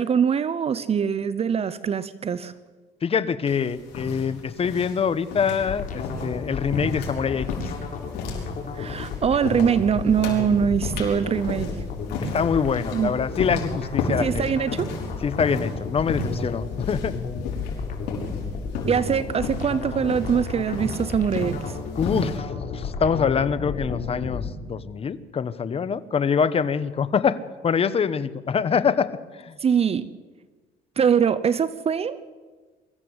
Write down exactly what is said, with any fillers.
¿Algo nuevo o si es de las clásicas? Fíjate que eh, estoy viendo ahorita este, el remake de Samurai X. Oh, el remake, no, no, no he visto el remake. Está muy bueno, la verdad, sí le hace justicia. ¿Sí está bien hecho? Sí está bien hecho, no me decepcionó. ¿Y hace, hace cuánto fue la última vez que habías visto Samurai X? Uf, estamos hablando creo que en los años dos mil, cuando salió, ¿no? Cuando llegó aquí a México. Bueno, yo estoy en México. Sí, pero eso fue